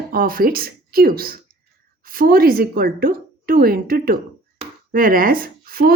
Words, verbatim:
of its cubes. four is equal to two into two, whereas four